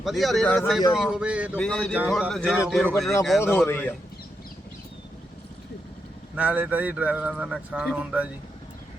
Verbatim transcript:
ਵਧੀਆ rail safety ਹੋਵੇ, ਲੋਕਾਂ ਨੂੰ ਜਾਮ ਦੁਰਘਟਨਾ ਬਹੁਤ ਹੋ ਰਹੀ ਆ, ਨਾਲੇ ਤਾਂ ਜੀ ਡਰਾਈਵਰਾਂ ਦਾ ਨੁਕਸਾਨ ਹੁੰਦਾ ਜੀ।